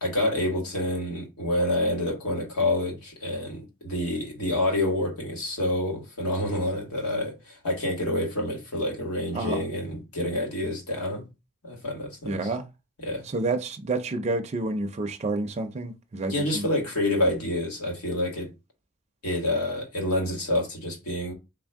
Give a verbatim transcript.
I got Ableton when I ended up going to college, and the the audio warping is so phenomenal on it that I I can't get away from it for like Uh, arranging and getting ideas down. I find that's nice. yeah. Yeah. So that's that's your go-to when you're first starting something? Is that Yeah, just for like creative ideas, I feel like it it uh it lends itself to just being